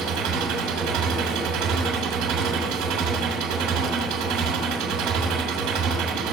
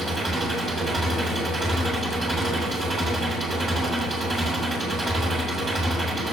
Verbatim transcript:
(no speech)